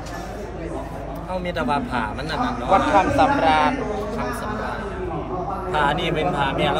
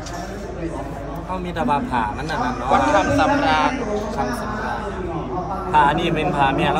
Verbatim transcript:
เขามีตะบาผ่ามันนั่นน่ะเนาะคำสำราญคำสำราญผ่านี่เป็นผ่าเมีย